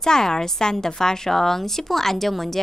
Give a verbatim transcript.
再而三的发生。십 분 안전 문제